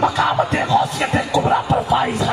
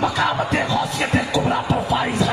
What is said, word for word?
मकामत गौसियत कुबरा पर फाइज